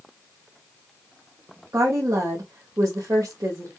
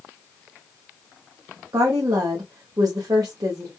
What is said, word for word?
Barty Ludd was the first visitor.